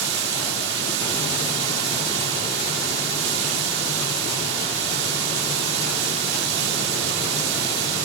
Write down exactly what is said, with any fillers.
(no speech)